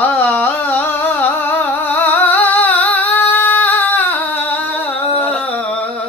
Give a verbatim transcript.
Ah